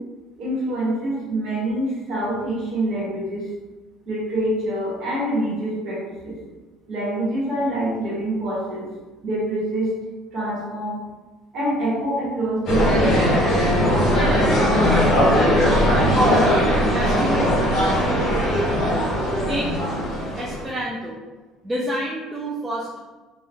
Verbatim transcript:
influences many South Asian languages, literature, and religious practices. Languages are like living fossils, they persist, transform, and echo across the world. Take Esperanto, designed to foster